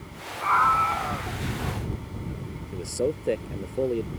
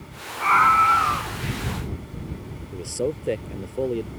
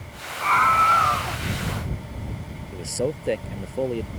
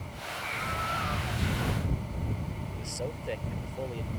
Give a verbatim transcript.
It was so thick and the foliage